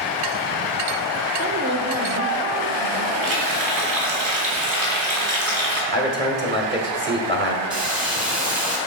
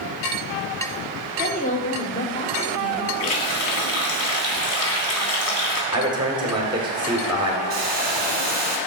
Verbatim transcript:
I returned to my fixed seat behind.